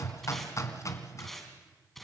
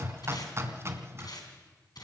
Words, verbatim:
(no speech)